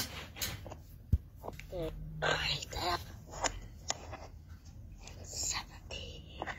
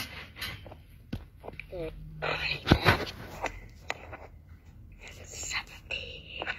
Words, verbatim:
seventy.